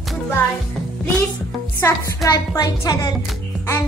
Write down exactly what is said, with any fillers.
Goodbye. Please subscribe my channel and